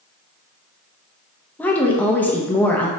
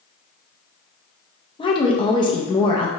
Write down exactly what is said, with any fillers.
Why do we always eat more of